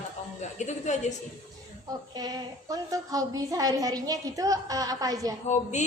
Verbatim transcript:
atau enggak, gitu-gitu aja sih. Oke, untuk hobi sehari-harinya gitu uh, apa aja? Hobi